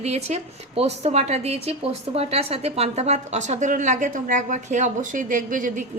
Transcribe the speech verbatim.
দিয়েছে, পোস্ত বাটা দিয়েছি। পোস্ত বাটার সাথে পান্তা ভাত অসাধারণ লাগে, তোমরা একবার খেয়ে অবশ্যই দেখবে। যদি